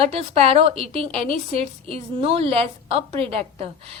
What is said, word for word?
But a sparrow eating any seeds is no less a predator.